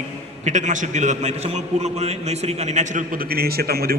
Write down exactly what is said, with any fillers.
कीटकनाशक दिलं जात नाही, त्याच्यामुळे पूर्णपणे नैसर्गिक आणि नॅचरल पद्धतीने हे शेतामध्ये